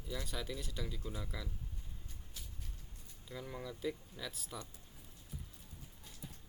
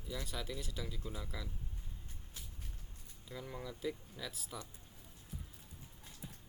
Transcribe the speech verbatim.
yang saat ini sedang digunakan dengan mengetik netstat.